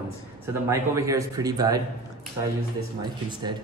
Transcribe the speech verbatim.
So the mic over here is pretty bad, so I use this mic instead.